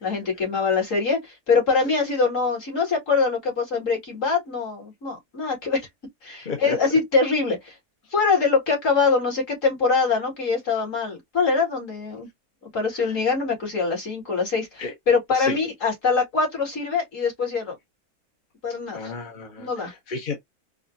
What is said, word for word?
la gente quemaba la serie, pero para mí ha sido, no, si no se acuerda lo que ha pasado en Breaking Bad, no, no, nada que ver. Es así terrible. Fuera de lo que ha acabado, no sé qué temporada, ¿no? Que ya estaba mal. ¿Cuál era? Donde apareció el Negan, no me acuerdo si era las cinco, las seis, pero para sí. mí hasta la cuatro sirve y después ya no. Para nada, ah, no da. Fíjate,